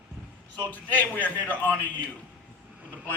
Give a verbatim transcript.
So today we are here to honor you with the blanket.